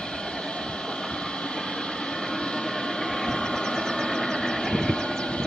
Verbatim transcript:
(no speech)